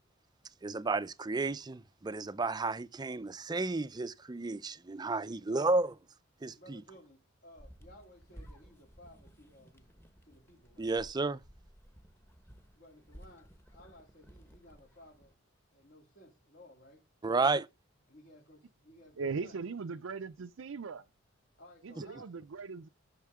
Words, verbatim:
It's about his creation, but it's about how he came to save his creation and how he loved his people. Yes, sir. Right. Yeah, he said he was the greatest deceiver. He said he was the greatest